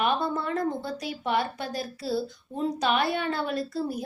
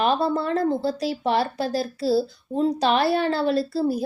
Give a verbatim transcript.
பாவமான முகத்தை பார்ப்பதற்கு உன் தாயானவளுக்கு மிக